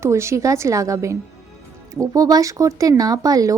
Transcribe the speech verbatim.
তুলসী গাছ লাগাবেন। উপবাস করতে না পারলেও